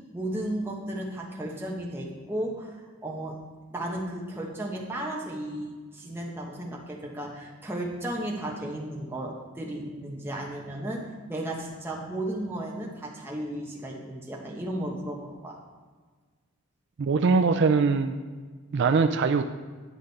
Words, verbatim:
모든 것들은 다 결정이 돼 있고 어, 나는 그 결정에 따라서 이, 지낸다고 생각해. 그러니까 결정이 다 돼 있는 것들이 있는지 아니면은 내가 진짜 모든 거에는 다 자유의지가 있는지 약간 이런 걸 물어보는 거야. 모든 것에는 나는 자유